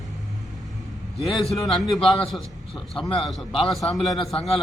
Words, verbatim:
జేఏసీలోని అన్ని భాగ భాగస్వాములైన సంఘాలు